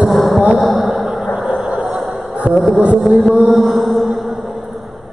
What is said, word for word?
satu kosong lima